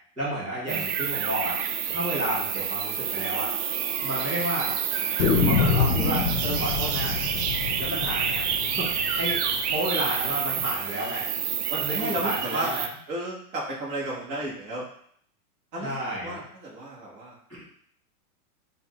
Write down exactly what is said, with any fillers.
แล้วเหมือนอะอย่างที่ผมบอกอะเมื่อเวลามันเสียความรู้สึกไปแล้วอะมันไม่ได้ว่าเราพูดว่าเออขอโทษนะแล้วมันหายเนี่ยไอ้เพราะเวลานั้นมันผ่านไปแล้วไงมันไม่เราผ่านไปแล้วนะเออกลับไปทำอะไรกับมันได้อีกแล้วใช่ว่าถ้าเกิดว่าแบบว่า